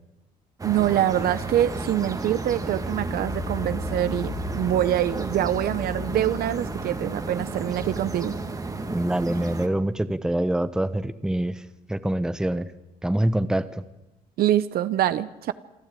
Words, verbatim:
No, la verdad es que sin mentirte, creo que me acabas de convencer y voy a ir, ya voy a mirar de una de los tiquetes apenas termine aquí contigo. Dale, me alegro mucho que te haya ayudado todas mis mis recomendaciones. Estamos en contacto. Listo, dale, chao.